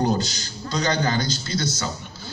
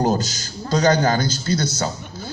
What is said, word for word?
valores para ganhar inspiração.